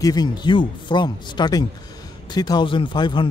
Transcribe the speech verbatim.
giving you from starting three thousand five hundred